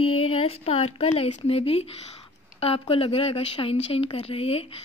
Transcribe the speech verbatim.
ये है स्पार्कल है, इसमें भी आपको लग रहा होगा शाइन शाइन कर रहा है ये।